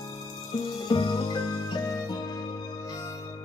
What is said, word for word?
(no speech)